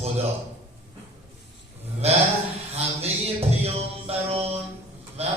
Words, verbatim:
خدا و همه پیامبران و